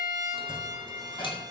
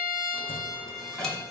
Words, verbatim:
(no speech)